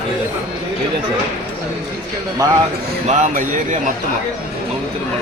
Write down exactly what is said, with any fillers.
మా మా ఏరియా మొత్తం